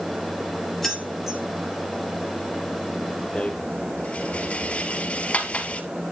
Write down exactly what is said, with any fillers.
Okay.